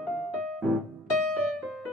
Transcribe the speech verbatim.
(no speech)